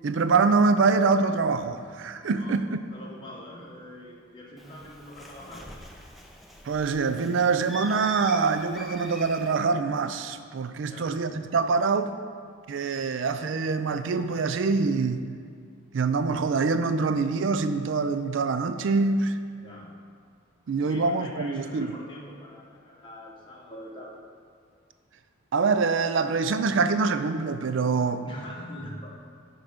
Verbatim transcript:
Y preparándome para ir a otro trabajo. Pues sí, el fin de semana yo creo que me tocará trabajar más, porque estos días está parado, que hace mal tiempo y así, y, y andamos, joder, ayer no entró ni Dios en toda, en toda la noche, y hoy vamos con el estilo. A ver, eh, la previsión es que aquí no se cumple, pero